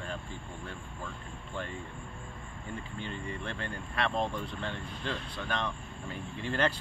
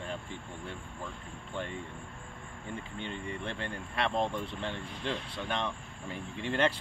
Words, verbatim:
Have people live, work, and play and in the community they live in and have all those amenities to do it. So now, I mean, you can even exercise.